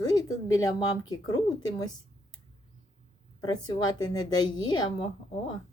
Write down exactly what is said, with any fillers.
І тут біля мамки крутимось. Працювати не даємо. О,